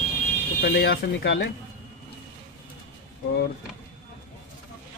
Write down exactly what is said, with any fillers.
तो पहले यहाँ से निकालें और